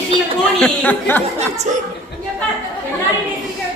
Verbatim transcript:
Morning.